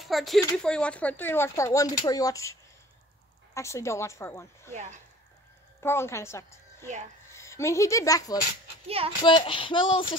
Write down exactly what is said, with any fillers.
part two before you watch part three, and watch part one before you watch... Actually, don't watch part one. Yeah. Part one kind of sucked. Yeah. I mean, he did backflip. Yeah. But my little sister...